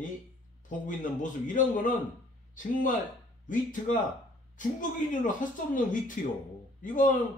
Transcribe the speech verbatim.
이 보고 있는 모습, 이런 거는 정말 위트가 중국인으로 할 수 없는 위트요. 이건